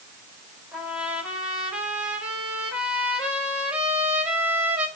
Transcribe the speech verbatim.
(no speech)